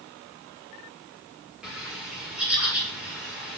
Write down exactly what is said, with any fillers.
(no speech)